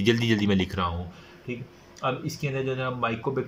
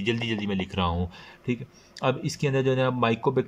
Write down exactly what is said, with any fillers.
जल्दी जल्दी मैं लिख रहा हूँ, ठीक है। अब इसके अंदर जो है माइकोबैक्टीरियम